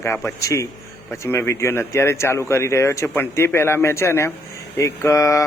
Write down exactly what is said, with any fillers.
પછી પછી મેં વિડીયોને અત્યારે ચાલુ કરી રહ્યો છે, પણ તે પહેલાં મેં છે ને એક